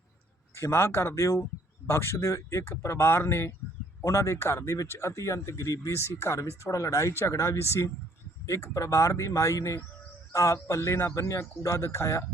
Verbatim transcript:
ਖਿਮਾ ਕਰ ਦਿਓ, ਬਖਸ਼ ਦਿਓ। ਇੱਕ ਪਰਿਵਾਰ ਨੇ, ਉਹਨਾਂ ਦੇ ਘਰ ਦੇ ਵਿੱਚ ਅਤੀ ਅੰਤ ਗਰੀਬੀ ਸੀ, ਘਰ ਵਿੱਚ ਥੋੜ੍ਹਾ ਲੜਾਈ ਝਗੜਾ ਵੀ ਸੀ। ਇੱਕ ਪਰਿਵਾਰ ਦੀ ਮਾਈ ਨੇ ਆ ਪੱਲੇ ਨਾਲ ਬੰਨ੍ਹਿਆ ਕੂੜਾ ਦਿਖਾਇਆ।